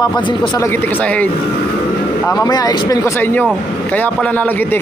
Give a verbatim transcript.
Papansin ko sa lagitik sa head. Uh, mamaya explain ko sa inyo. Kaya pala nalagitik.